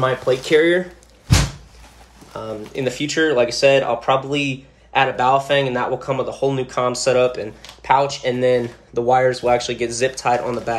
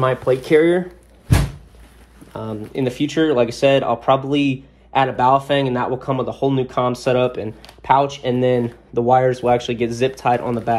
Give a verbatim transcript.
my plate carrier. Um, in the future, like I said, I'll probably add a Baofeng, and that will come with a whole new comm setup and pouch, and then the wires will actually get zip tied on the back.